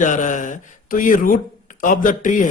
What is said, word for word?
जा रहा है तो ये रूट ऑफ द ट्री है।